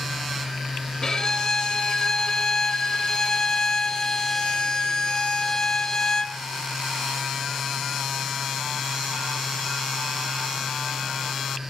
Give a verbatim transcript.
(no speech)